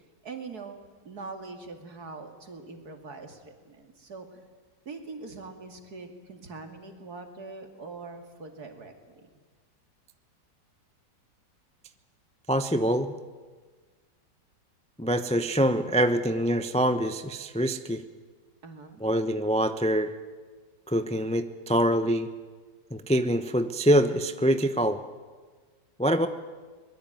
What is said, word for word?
and you know, knowledge of how to improvise treatments. So, do you think zombies could contaminate water or food directly? Possible, but has shown everything near zombies is risky. Uh-huh. Boiling water, cooking meat thoroughly, and keeping food sealed is critical. What about